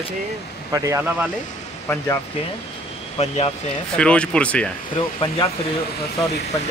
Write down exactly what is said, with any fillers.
पटियाला वाले पंजाब के हैं, पंजाब से हैं, फिरोजपुर से हैं, पंजाब सॉरी पंजाब